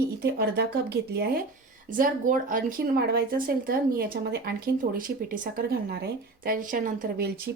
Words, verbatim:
इथे अर्धा कप घेतली आहे। जर गोड आणखीन वाढवायचं असेल तर मी याच्यामध्ये आणखीन थोडीशी पिठी साखर घालणार आहे। त्याच्यानंतर वेलची